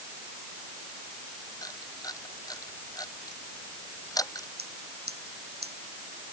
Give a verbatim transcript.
(no speech)